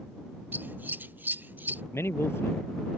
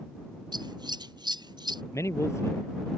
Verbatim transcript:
Many will say.